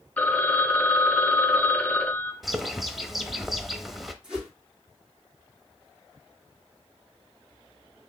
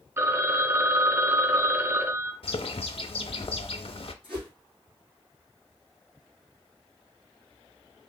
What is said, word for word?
(no speech)